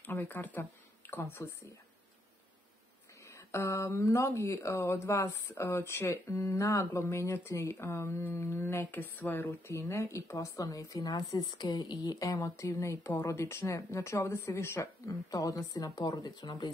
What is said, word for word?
Ovo je karta konfuzije. Mnogi od vas će naglo menjati neke svoje rutine i poslovne i finansijske i emotivne i porodične. Znači ovdje se više to odnosi na porodicu, na blizanstvo.